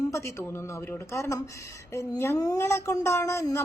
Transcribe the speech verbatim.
Sympathy തോന്നുന്നു അവരോട്. കാരണം ഞങ്ങളെ കൊണ്ടാണ്